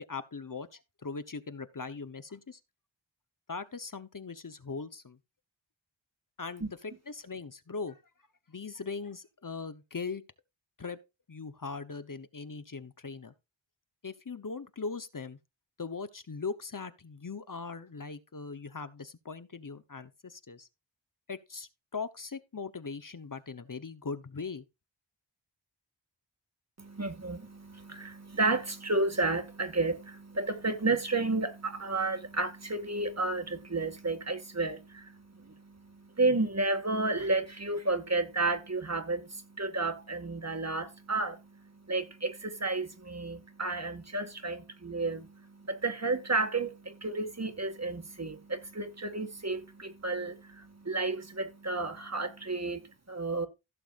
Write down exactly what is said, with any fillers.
your Apple Watch through which you can reply your messages. That is something which is wholesome. And the fitness rings, bro. These rings uh, guilt trip you harder than any gym trainer. If you don't close them, the watch looks at you are like uh, you have disappointed your ancestors. It's toxic motivation, but in a very good way. That's true, Zad, again. But the fitness ring are actually uh, ruthless, like I swear. They never let you forget that you haven't stood up in the last hour. Like, exercise me, I am just trying to live. But the health tracking accuracy is insane. It's literally saved people lives with the heart rate, uh,